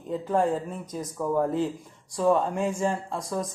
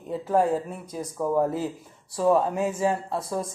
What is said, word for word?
ఎట్లా ఎర్నింగ్ చేసుకోవాలి. So Amazon associate